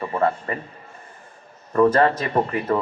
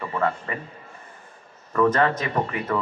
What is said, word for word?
বক্তব্য রাখবেন। রোজার যে প্রকৃত